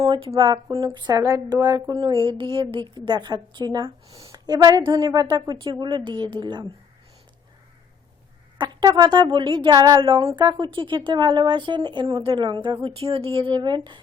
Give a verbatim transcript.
চামচ বা কোনো স্যালাড দেওয়ার কোনো এ দিয়ে দেখাচ্ছি না। এবারে ধনেপাতা কুচিগুলো দিয়ে দিলাম। একটা কথা বলি, যারা লঙ্কা কুচি খেতে ভালোবাসেন এর মধ্যে লঙ্কা কুচিও দিয়ে দেবেন।